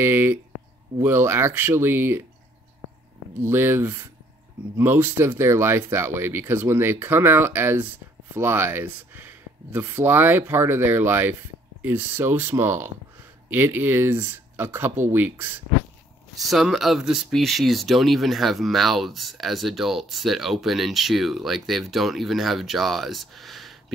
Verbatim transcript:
they will actually live most of their life that way, because when they come out as flies, the fly part of their life is so small. It is a couple weeks. Some of the species don't even have mouths as adults that open and chew. Like, they don't even have jaws.